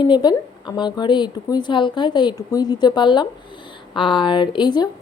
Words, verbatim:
নেবেন। আমার ঘরে এইটুকুই ঝাল খায়, তাই এইটুকুই দিতে পারলাম। আর এই যে